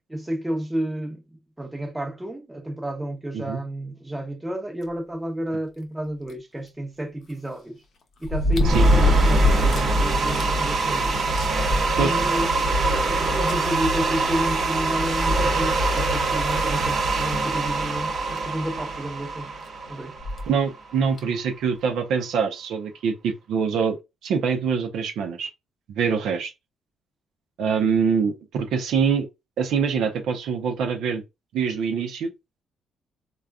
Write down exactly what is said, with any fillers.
Eu sei que eles, eh, pronto, tem a parte um, a temporada um que eu já, Uhum. já vi toda, e agora estava a ver a temporada dois, que acho que tem sete episódios. E está a sair Sim. muito Não, não, por isso é que eu estava a pensar, só daqui a tipo duas ou. Sim, bem, duas ou três semanas, ver o resto. Ahm, porque assim, assim, imagina, até posso voltar a ver desde o início